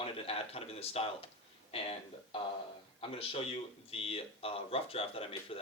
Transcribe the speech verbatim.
wanted an ad kind of in this style, and uh, I'm going to show you the uh, rough draft that I made for that.